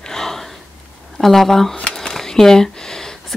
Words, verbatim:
I love her. Yeah.